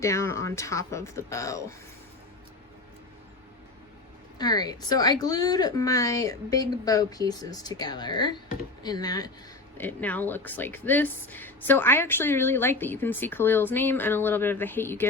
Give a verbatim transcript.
down on top of the bow. All right, so I glued my big bow pieces together in that it now looks like this. So I actually really like that you can see Khalil's name and a little bit of the Hate U Give